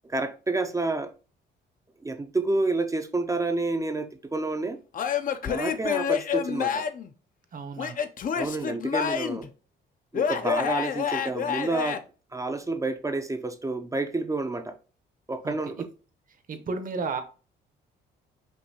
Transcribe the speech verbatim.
కరెక్ట్‌గా అసలా ఎందుకు ఇలా చేసుకుంటారని నేను తిట్టుకున్నవాడిని. I am a నాకే creepy ఆ little పరిస్థితొచ్చిందన్నమాట. man అవునా? with a అవునండి. twisted అందుకే నేను mind. ఇంకా బాగా ఆలోచించి ఇంకా ముందు ఆ ఆ ఆలోచనలు బయట పడేసి ఫస్టు బయటికెళ్ళిపోయేవాడినన్నమాట. ఒక్కడినే ఓకే. ఉండిపోయి ఇప్ ఇప్పుడు మీరు ఆ